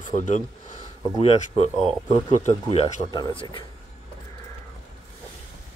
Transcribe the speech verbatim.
Földön a, gulyás, a pörköltet gulyásnak nevezik.